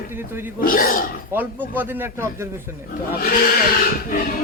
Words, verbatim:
তিনি তৈরি করেছেন অল্প কদিন একটা অবজারভেশনে। তো আপনি